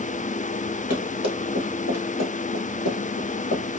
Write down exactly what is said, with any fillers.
(no speech)